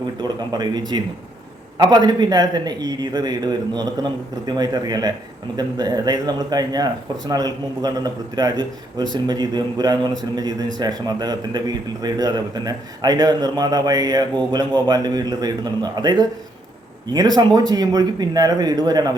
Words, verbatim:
വിട്ടുകൊടുക്കാൻ പറയുകയും ചെയ്യുന്നു. അപ്പോൾ അതിന് പിന്നാലെ തന്നെ ഇ ഡിയുടെ റെയ്ഡ് വരുന്നു. അതൊക്കെ നമുക്ക് കൃത്യമായിട്ട് അറിയാമല്ലേ. നമുക്ക് എന്ത് അതായത് നമ്മൾ കഴിഞ്ഞ കുറച്ച് നാളുകൾക്ക് മുമ്പ് കണ്ടുന്ന പൃഥ്വിരാജ് ഒരു സിനിമ ചെയ്ത് എമ്പുരാൻ എന്ന് പറഞ്ഞ സിനിമ ചെയ്തതിന് ശേഷം അദ്ദേഹത്തിൻ്റെ വീട്ടിൽ റെയ്ഡ്, അതേപോലെ തന്നെ അതിൻ്റെ നിർമ്മാതാവായ ഗോകുലം ഗോപാലിൻ്റെ വീട്ടിൽ റെയ്ഡ് നടന്നു. അതായത് ഇങ്ങനെ സംഭവം ചെയ്യുമ്പോഴേക്ക് പിന്നാലെ റെയ്ഡ് വരാണ്.